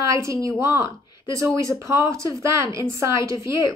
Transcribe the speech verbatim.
guiding you on. There's always a part of them inside of you